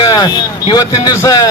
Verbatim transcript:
ಇವತ್ತಿನ ದಿವಸ